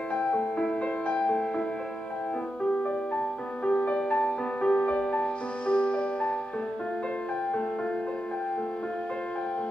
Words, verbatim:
(no speech)